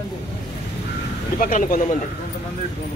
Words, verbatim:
ఈ పక్కన కొంతమంది కొంతమంది